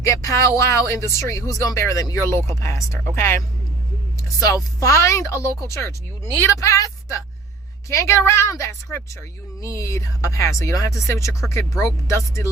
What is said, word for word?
get powwow in the street, who's going to bury them? Your local pastor, okay? So find a local church. You need a pastor. Can't get around that scripture. You need a pastor. You don't have to stay with your crooked, broke, dusty